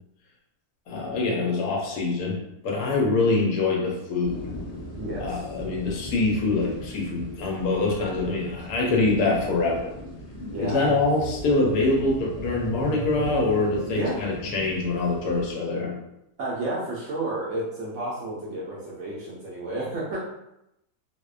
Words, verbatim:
Uh, again, it was off season, but I really enjoyed the food. Yes. Uh, I mean, the seafood, like seafood gumbo, those kinds of, I mean, I could eat that forever. Yeah. Is that all still available during Mardi Gras, or do things yeah. kind of change when all the tourists are there? Uh, yeah, for sure. It's impossible to get reservations anywhere.